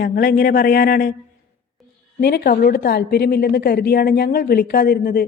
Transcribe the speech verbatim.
ഞങ്ങൾ എങ്ങനെ പറയാനാണ്? നിനക്ക് അവളോട് താല്പര്യമില്ലെന്ന് കരുതിയാണ് ഞങ്ങൾ വിളിക്കാതിരുന്നത്.